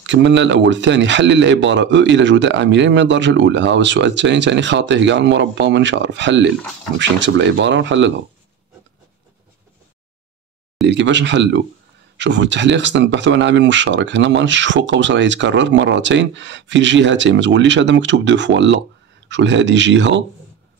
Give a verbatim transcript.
كملنا الأول. الثاني حل العبارة أو إلى جداء عاملين من الدرجة الأولى. ها هو السؤال الثاني تاني خاطيه كاع المربع مانيش عارف. حلل، نمشي نكتب العبارة ونحللها. كيفاش نحلو؟ شوفوا التحليل خصنا نبحثو عن عامل مشترك. هنا ما نشوفو قوس راه يتكرر مرتين في الجهتين، ما تقوليش هذا مكتوب دو فوا، لا. شو هذه جهة